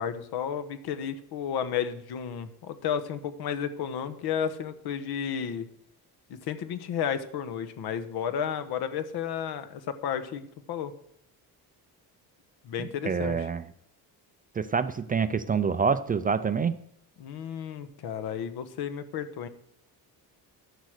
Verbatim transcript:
Eu só vi que ali, tipo, a média de um hotel assim um pouco mais econômico ia ser uma coisa de, de cento e vinte reais por noite. Mas bora, bora ver essa, essa parte aí que tu falou. Bem interessante. É, você sabe se tem a questão do hostels lá também? Hum, cara, aí você me apertou, hein?